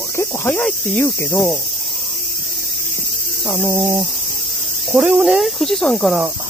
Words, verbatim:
結構早いって言うけど、あのー、これをね、富士山から